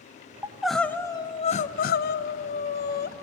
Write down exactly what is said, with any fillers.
(no speech)